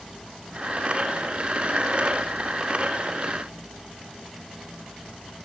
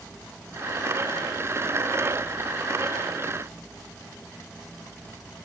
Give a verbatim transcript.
(no speech)